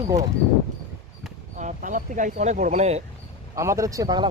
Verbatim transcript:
গরম। আর তালাবটি গাইস অনেক বড়, মানে আমাদের হচ্ছে বাংলা